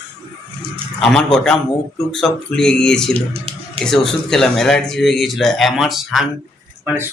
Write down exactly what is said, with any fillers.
আমার গোটা মুখ টুক সব ফুলিয়ে গিয়েছিল, এসে ওষুধ খেলাম, অ্যালার্জি হয়ে গিয়েছিল। আমার সান মানে